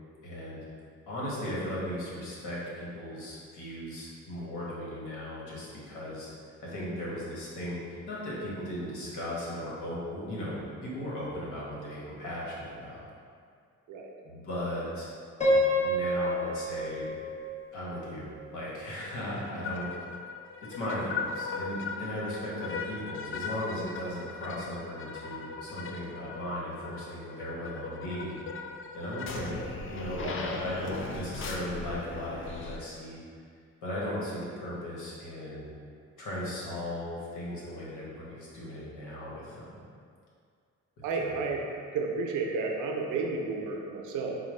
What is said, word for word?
And honestly, I feel like we used to respect people's views more than we do now just because I think there was this thing, not that people didn't discuss and were open, you know, people were open about what they were passionate about. But now I would say I'm with you. Like, I I don't it's my views and and I respect other people's as long as it doesn't cross over into something about mine and forcing their will on me, then I'm okay. You know, I I don't necessarily like a lot of things I see, but I don't see the purpose in trying to solve things the way that everybody's doing it now with um with I I can appreciate that. I'm a baby boomer myself.